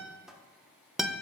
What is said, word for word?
(no speech)